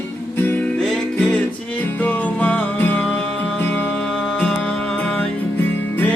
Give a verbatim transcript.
দেখেছি তোমার